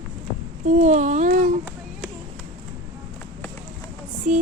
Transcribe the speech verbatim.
Wow.